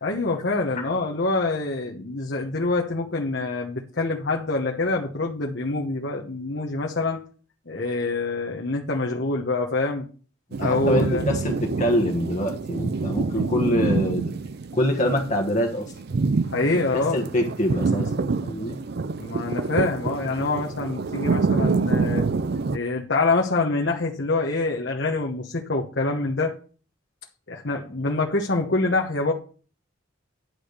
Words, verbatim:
ايوه فعلا، اه اللي هو ز- دلوقتي ممكن آه، بتكلم حد ولا كده بترد بايموجي بقى، ايموجي مثلا، آه، ان انت مشغول بقى، فاهم؟ انت حتى او بقيت بتكسل تتكلم دلوقتي، انت ممكن كل كل كلامك تعبيرات اصلا. حقيقة اه. بتكسل تكتب اساسا. ما انا فاهم اه، يعني هو مثلا تيجي مثلا آه، آه، تعالى مثلا من ناحية اللي هو ايه الاغاني والموسيقى والكلام من ده، احنا بنناقشها من كل ناحية برضه.